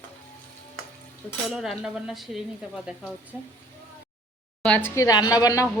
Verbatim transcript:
তো চলো রান্না বান্না সেরে নিই, তারপর দেখা হচ্ছে। আজকে রান্না বান্না